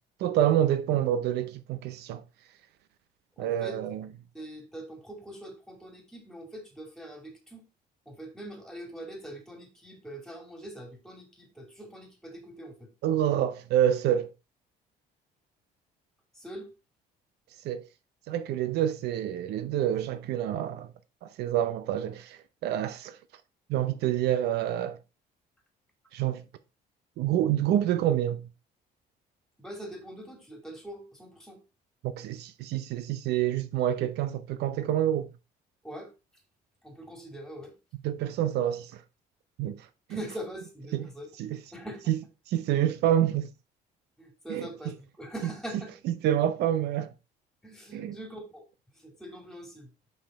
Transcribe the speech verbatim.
totalement dépendre de l'équipe en question. En fait, Euh, tu as ton propre choix de prendre ton équipe, mais en fait, tu dois faire avec tout. En fait, même aller aux toilettes, c'est avec ton équipe. euh, Faire à manger, c'est avec ton équipe. Tu as toujours ton équipe à t'écouter, en fait. Allah, euh, seul. Seul, C'est, c'est vrai que les deux, c'est les deux, chacune a, a ses avantages. Euh, j'ai envie de te dire, euh, j'ai envie- grou- groupe de combien? bah ça dépend de toi, tu as le choix, à cent pour cent. Donc c'est- si, si c'est si c'est juste moi et quelqu'un, ça peut compter comme un groupe. Ouais, on peut le considérer, ouais. Deux personnes, ça va. Si, Ça passe, c'est deux si, personnes. si, si, si- si c'est une femme, Ça, ça passe. si, si, si c'est ma femme, euh, Je comprends. C'est compréhensible.